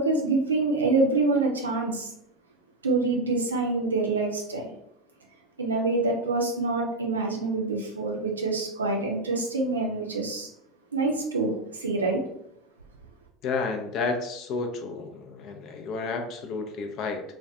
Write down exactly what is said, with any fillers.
is giving everyone a chance to redesign their lifestyle in a way that was not imaginable before, which is quite interesting and which is nice to see, right? Yeah, and that's so true. And uh, you are absolutely right.